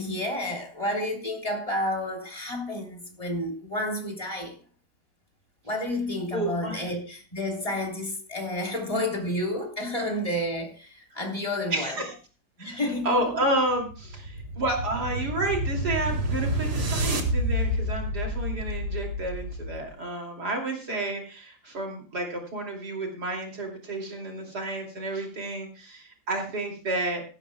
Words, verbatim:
Yeah. What do you think about happens when once we die? What do you think about Oh, it, the scientist uh, point of view and the and the other one? oh, um, well, uh, you're right to say I'm gonna put the science in there because I'm definitely gonna inject that into that. Um, I would say from like a point of view with my interpretation and the science and everything, I think that.